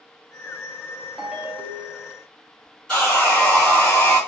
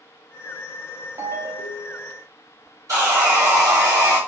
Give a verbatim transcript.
(no speech)